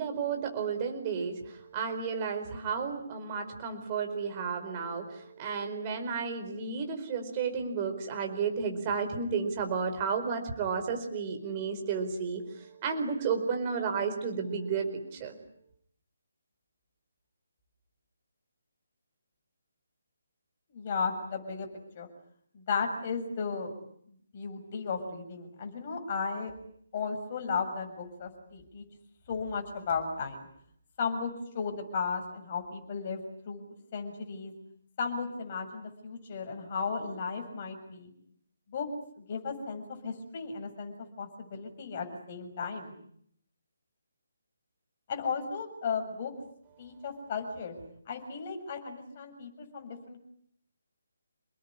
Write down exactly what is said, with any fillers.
About the olden days, I realize how uh, much comfort we have now. And when I read frustrating books, I get exciting things about how much process we may still see. And books open our eyes to the bigger picture. Yeah, the bigger picture. That is the beauty of reading. And you know, I also love that books are te- teach so much about time. Some books show the past and how people lived through centuries. Some books imagine the future and how life might be. Books give a sense of history and a sense of possibility at the same time. And also uh, books teach us culture. I feel like I understand people from different